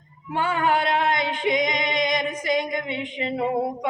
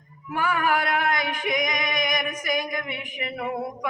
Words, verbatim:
Maharaj Sher Singh Vishnu